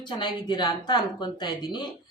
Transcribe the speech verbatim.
ಚೆನ್ನಾಗಿದ್ದೀರಾ ಅಂತ ಅನ್ಕೊಂತಾ ಇದ್ದೀನಿ.